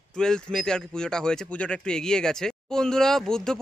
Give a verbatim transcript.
Twelve মেতে আর কি পুজোটা হয়েছে, পুজোটা একটু এগিয়ে গেছে। বন্ধুরা বুদ্ধ